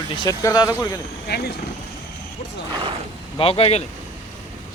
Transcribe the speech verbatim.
शेतकरी दादा कुठे गेले? भाव काय गेले?